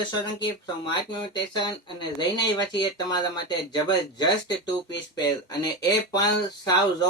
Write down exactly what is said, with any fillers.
Solanki from art mutation અને લઈને આવ્યા છીએ તમારા માટે જબરજસ્ત ટુ પીસ પેર અને એ પણ સાવ